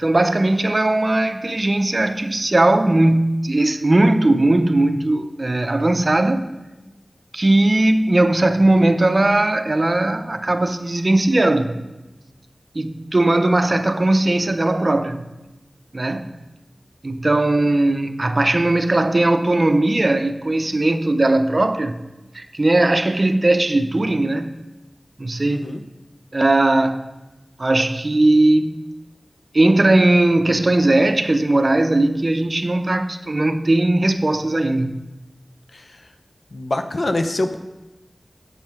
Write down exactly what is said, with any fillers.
Então, basicamente, ela é uma inteligência artificial muito, muito, muito, muito é, avançada, que em algum certo momento ela, ela acaba se desvencilhando e tomando uma certa consciência dela própria, né? Então, a partir do momento que ela tem autonomia e conhecimento dela própria, que nem acho que aquele teste de Turing, né? Não sei. Uh, acho que entra em questões éticas e morais ali que a gente não, tá, não tem respostas ainda. Bacana. Esse seu